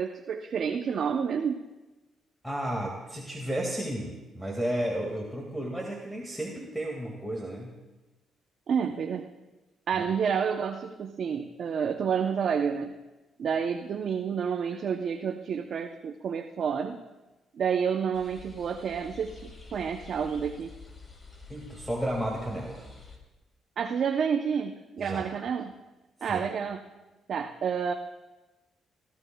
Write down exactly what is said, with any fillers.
super diferente o nome mesmo? Ah, se tiver sim, mas é, eu, eu procuro, mas é que nem sempre tem alguma coisa, né? É, pois é. Ah, no geral eu gosto, tipo assim, ah, eu tô morando em Porto Alegre, né? Daí domingo normalmente é o dia que eu tiro pra, tipo, comer fora. Daí eu normalmente vou até, não sei se você conhece algo daqui. Então, só Gramado e Canela. Ah, você já veio aqui? Gramado e Já, Canela? Ah, sim. legal. Tá. ah,